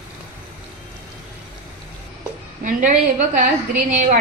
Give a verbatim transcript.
मंडळी हे बघा ग्रीन हे